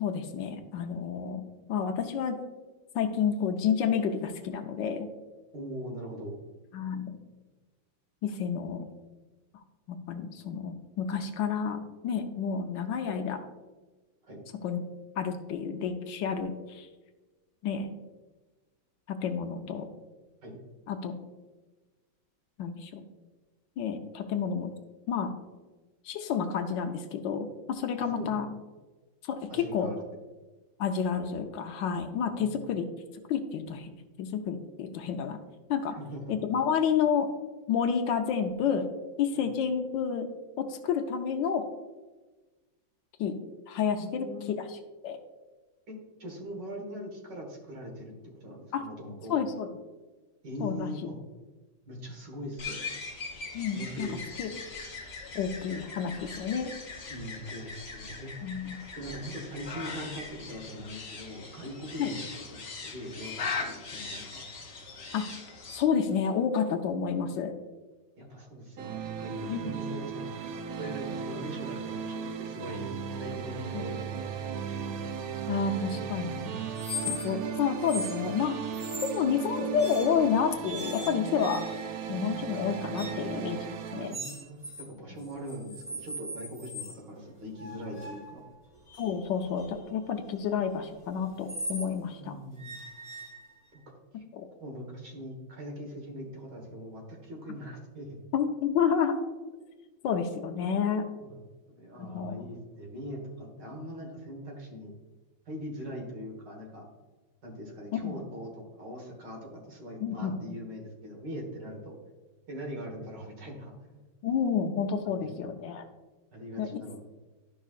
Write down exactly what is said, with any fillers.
そうですね。あの、まあ、私は最近こう神社巡りが好きなので、おお、なるほど。あの伊勢の、やっぱりその昔からね、もう長い間はい。そこにあるっていう歴史あるね、建物と、はい。あと、なんでしょう。ね、建物も、まあ、質素な感じなんですけど、まあ、それがまた、そ結味がある構って。味があるというか、はい。まあ、手作り、手作りっていうと変、手作りっていうと変だな。なんか、えっと、周りの森が全部、伊勢神宮を作るための木、生やしてる木らしくて。え、じゃあその周りにある木から作られてるってことなんですか、あ、もともと。そうです、そうです。えそうらえー、しい。あ、めっちゃすごいですね。うん、なんかすごい大きい話ですよね。すごいっすね。え、うん、でなんか本当最近から分かってきたわけなんですけど、外国はい。人の方がすごい多かったりしますか？あ、そうですね。多かったと思います。やっぱそうですよね。なんか今うん、日本のその、その、それ、その文章だけの人ってすごい外国の人が多いじゃないですか。ああ、確かに。そう、そうそうですね。まあ、でも日本人も多いなっていう、やっぱり伊勢は日本人も多いかなっていうイメージですね。やっぱ場所もあるんですかね。ちょっと外国人の方からすると行きづらいというか。そうそうそう。だやっぱり来づらい場所かなと思いました。うん。僕、結結構。構昔に一回だけ伊勢神宮行ったことあるんですけど、もう全く記憶になくて。そうですよね。そうなんですよね。ああ、いいあの、ですね。三重とかってあんまなんか選択肢に入りづらいというか、なんか、なんていうんですかね、京うん、都とか大阪とかってすごいうん、バーって有名ですけど、三重ってなると、え、何があるんだろうみたいな、うん、本当そうで感じにすよね。なりがいや、いちなので。